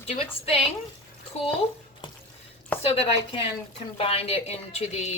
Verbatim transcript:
do its thing, cool, so that I can combine it into the